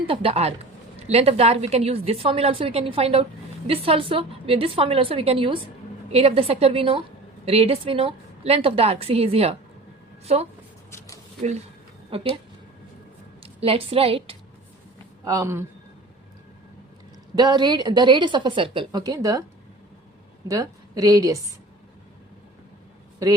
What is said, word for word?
Length of the arc. Length of the arc we can use this formula also we can find out. This also, with this formula also we can use. Area of the sector we know, radius we know, length of the arc, see he is here. So, we'll, okay, let's write um, the, rad the radius of a circle, okay, the, the radius.